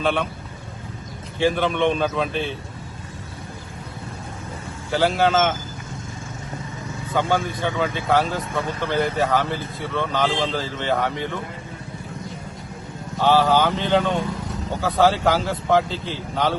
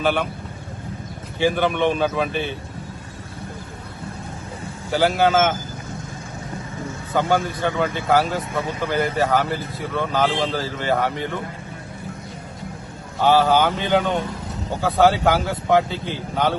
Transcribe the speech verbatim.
మండలం కేంద్రంలో ఉన్నటువంటి తెలంగాణ సంబంధించినటువంటి కాంగ్రెస్ ప్రభుత్వం ఏదైతే హామీలు ఇచ్చిర్రో నాలుగు వందల ఇరవై హామీలు ఆ హామీలను ఒకసారి కాంగ్రెస్ పార్టీకి నాలుగు